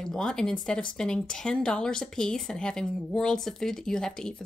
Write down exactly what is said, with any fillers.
want, and instead of spending ten dollars a piece and having worlds of food that you have to eat for